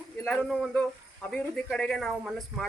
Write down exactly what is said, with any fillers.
ಎಲ್ಲರೂ ಒಂದು ಅಭಿವೃದ್ಧಿ ಕಡೆಗೆ ನಾವು ಮನಸ್ಸು ಮಾಡಿ